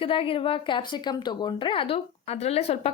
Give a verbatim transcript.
ಚಿಕ್ಕದಾಗಿರುವ capsicum ತೊಗೊಂಡ್ರೆ ಅದು ಅದರಲ್ಲೇ ಸ್ವಲ್ಪ